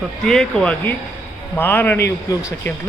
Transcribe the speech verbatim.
ಪ್ರತ್ಯೇಕವಾಗಿ ಮಹಾರಾಣಿ ಉಪಯೋಗಿಸೋಕ್ಕೆ ಅಂತ